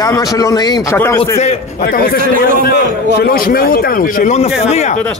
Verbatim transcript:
מה שלא נעים, שאתה רוצה, אתה רוצה שלא ישמעו אותנו, שלא נפריע.